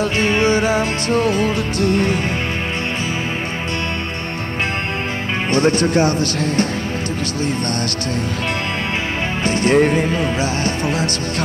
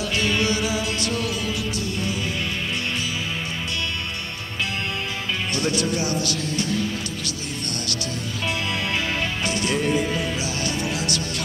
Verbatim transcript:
I'll do what I'm told to do. Well, they took off his hair, took his Levi's too. They gave him a rifle and some